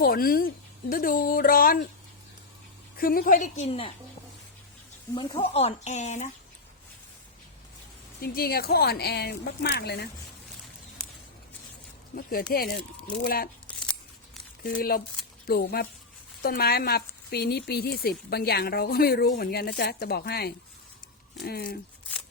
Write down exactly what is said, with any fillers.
ฝนฤดูร้อนคือไม่ค่อยได้กินน่ะเหมือนเขาอ่อนแอนะจริงๆอะเขาอ่อนแอมากๆเลยนะมะเขือเทศเนี่ยรู้แล้วคือเราปลูกมาต้นไม้มาปีนี้ปีที่สิบบางอย่างเราก็ไม่รู้เหมือนกันนะจ๊ะจะบอกให้อืม